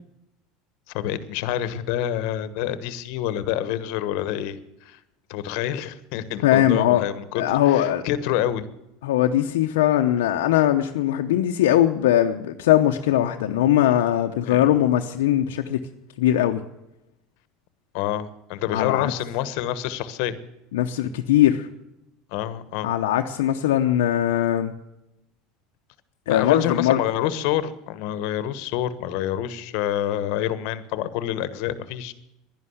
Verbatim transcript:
فبقيت مش عارف ده ده دي سي ولا ده افنجر ولا ده ايه. انت متخيل؟ فاهم. الموضوع بقى اه من كتر هو كتره قوي. هو دي سي فعلا، انا مش من محبين دي سي قوي بسبب مشكله واحده، ان هما بيغيروا ايه؟ ممثلين بشكل كبير قوي. اه، انت على بيغيروا نفس عكس الممثل نفس الشخصية. نفس الكتير. اه اه. على عكس مثلا آه، لا، آه، افنجر مارفل مثلا ما مارفل غيروش ثور، ما غيروش ثور، ما غيروش آه ايرون مان طبعا كل الاجزاء ما فيش.